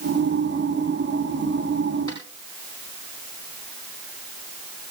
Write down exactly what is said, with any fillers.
(no speech)